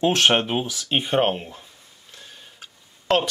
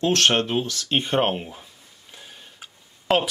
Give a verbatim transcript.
uszedł z ich rąk.